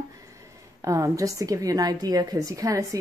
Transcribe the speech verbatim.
Um, just to give you an idea, because you kind of see